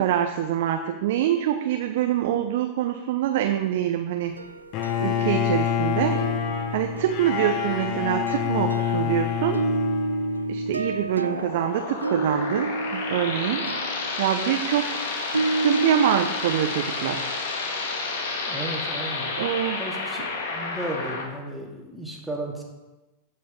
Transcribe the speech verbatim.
kararsızım artık. Neyin çok iyi bir bölüm olduğu konusunda da emin değilim hani ülke içerisinde. Hani tıp mı diyorsun mesela, tıp mı okusun diyorsun. İşte iyi bir bölüm kazandı, tıp kazandı örneğin. Ya birçok sıkıntıya maruz kalıyor çocuklar. Evet, aynen. Ee, Başka şey, hani iş garantisi